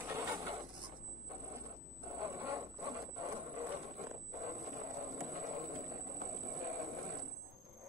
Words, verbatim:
(no speech)